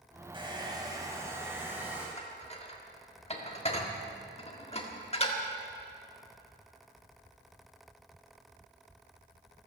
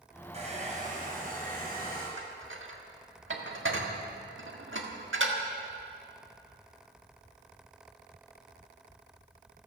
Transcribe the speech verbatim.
(no speech)